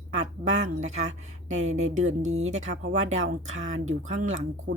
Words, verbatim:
อัดบ้างนะคะในในเดือนนี้นะคะเพราะว่าดาวอังคารอยู่ข้างหลังคุณ